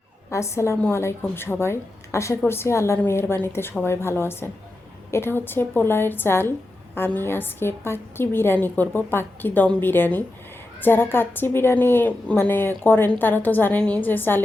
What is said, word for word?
আসসালামু আলাইকুম সবাই, আশা করছি আল্লাহর মেহেরবানিতে সবাই ভালো আছেন। এটা হচ্ছে পোলাওয়ের চাল। আমি আজকে পাক্কি বিরিয়ানি করব, পাক্কি দম বিরিয়ানি। যারা কাচ্চি বিরিয়ানি মানে করেন তারা তো জানেনই যে চালের